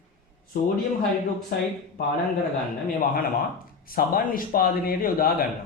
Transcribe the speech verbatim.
Sodium hydroxide පානං කරගන්න මේ වහනවා සබන් නිෂ්පාදනයේ යොදා ගන්නවා.